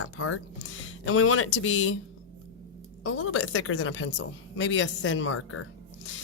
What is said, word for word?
that part. And we want it to be a little bit thicker than a pencil, maybe a thin marker.